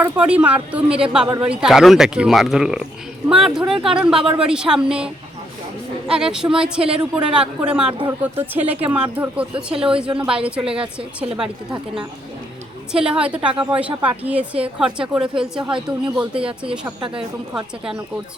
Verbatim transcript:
পরপরই মারতো, মেরে বাবার বাড়ি। কারণটা কি মারধর? মারধরের কারণ বাবার বাড়ির সামনে এক এক সময় ছেলের উপরে রাগ করে মারধর করতো, ছেলেকে মারধর করতো। ছেলে ওই জন্য বাইরে চলে গেছে, ছেলে বাড়িতে থাকে না। ছেলে হয়তো টাকা পয়সা পাঠিয়েছে, খরচা করে ফেলছে, হয়তো উনি বলতে যাচ্ছে যে সব টাকা এরকম খরচা কেন করছো।